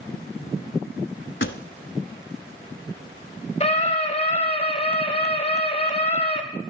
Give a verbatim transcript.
(no speech)